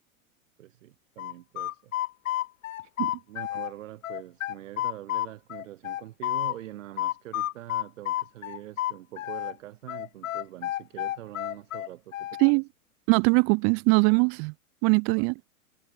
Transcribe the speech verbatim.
Pues sí, también puede ser. Bueno, Bárbara, pues muy agradable la conversación contigo. Oye, nada más que ahorita tengo que salir este, un poco de la casa, entonces, bueno, si quieres hablamos más al rato, ¿qué te parece? Sí, no te preocupes. Nos vemos. Bonito día.